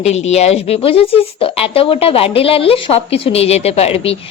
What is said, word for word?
Bundle নিয়ে আসবি, বুঝেছিস তো? এত গোটা বান্ডিল আনলে সব কিছু নিয়ে যেতে পারবি।